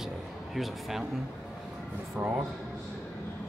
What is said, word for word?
So here's a fountain with a frog.